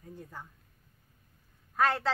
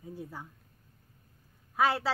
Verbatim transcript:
很紧张。嗨，大。